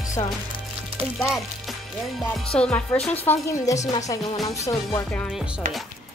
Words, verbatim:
So it's bad. Very bad. So my first one's funky, and this is my second one. I'm still working on it. So yeah.